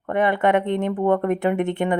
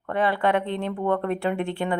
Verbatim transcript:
കുറേ ആൾക്കാരൊക്കെ ഇനിയും പൂവൊക്കെ വിറ്റുകൊണ്ടിരിക്കുന്നത്